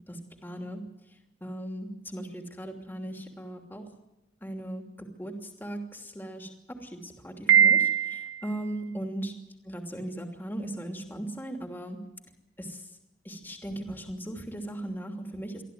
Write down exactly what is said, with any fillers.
was plane. Ähm, zum Beispiel jetzt gerade plane ich äh, auch eine Geburtstags-Abschiedsparty für mich. Ähm, und ich bin gerade so in dieser Planung, es soll entspannt sein, aber es, ich, ich denke über schon so viele Sachen nach und für mich ist